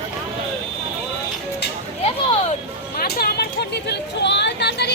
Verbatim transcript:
মা তো আমার ফোন নিয়ে চলে চল তাড়াতাড়ি